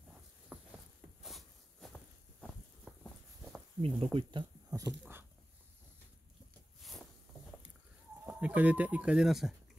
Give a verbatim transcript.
みんなどこ行った？あ、そっか。一回出て、一回出なさい。